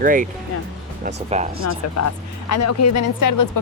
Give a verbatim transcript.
Great. Yeah. Not so fast. Not so fast. And then, okay, then instead let's book